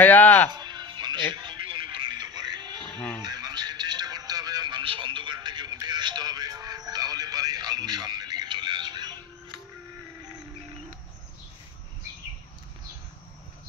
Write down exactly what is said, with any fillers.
ভাইয়া মানুষকে চেষ্টা করতে হবে, মানুষ অন্ধকার থেকে উঠে আসতে হবে, তাহলে পরে আলো সামনে দিকে চলে আসবে।